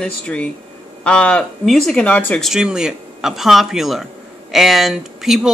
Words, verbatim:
Industry, uh, music and arts are extremely uh, popular, and people